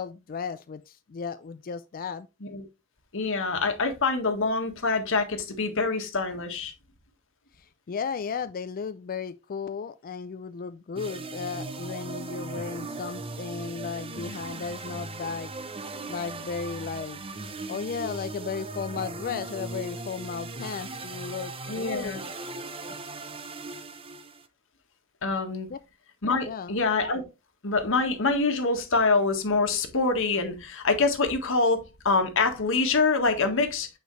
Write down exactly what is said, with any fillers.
dress with yeah with just that. Yeah, I, I find the long plaid jackets to be very stylish. Yeah, yeah, they look very cool, and you would look good uh, even you're wearing something like behind that's not like like very like oh yeah, like a very formal dress or a very formal pants. You look good. Yeah. Um, Yeah, my yeah. yeah, I, I- but my my usual style is more sporty and I guess what you call um athleisure, like a mix